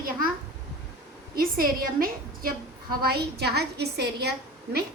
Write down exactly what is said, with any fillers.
यहाँ इस एरिया में जब हवाई जहाज़ इस एरिया में